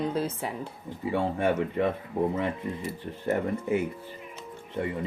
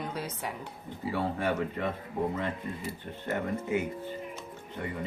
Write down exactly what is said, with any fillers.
loosened. If you don't have adjustable wrenches, it's a seven eighths. So you'll